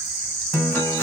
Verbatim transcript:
(no speech)